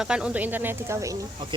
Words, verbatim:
Akan untuk internet di kafe ini. Oke.